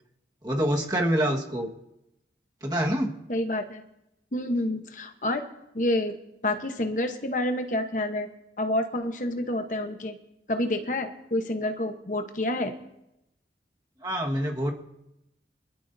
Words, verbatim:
वो तो ऑस्कर मिला उसको, पता है ना। सही बात है। हम्म हम्म। और ये बाकी सिंगर्स के बारे में क्या ख्याल है? अवार्ड फंक्शंस भी तो होते हैं उनके, कभी देखा है कोई सिंगर को वोट किया है? हाँ मैंने वोट